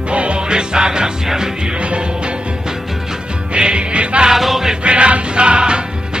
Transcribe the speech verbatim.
Por esa gracia de Dios, en estado de esperanza,